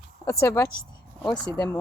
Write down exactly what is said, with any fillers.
Оце, бачите, ось ідемо.